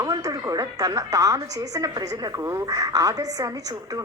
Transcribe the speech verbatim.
భగవంతుడు కూడా తన తాను చేసిన ప్రజలకు ఆదర్శాన్ని చూపుతూ